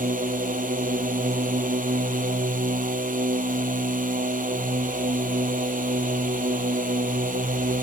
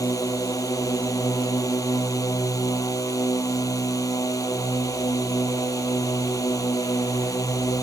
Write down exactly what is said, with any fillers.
(no speech)